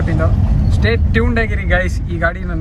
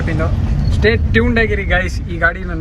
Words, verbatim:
Stay tuned ಆಗಿರಿ guys. ಈ ಗಾಡಿ